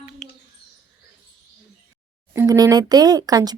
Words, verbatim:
ఇంక నేనైతే కంచి